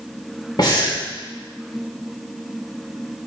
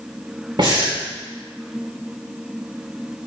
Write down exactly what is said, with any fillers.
(no speech)